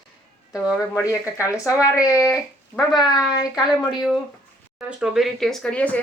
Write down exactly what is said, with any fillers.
તો હવે મળીએ કે કાલે સવારે. બાય બાય, કાલે મળ્યું. સ્ટ્રોબેરી ટેસ્ટ કરીએ છીએ.